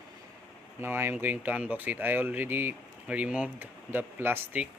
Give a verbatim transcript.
Now I am going to unbox it. I already removed the plastic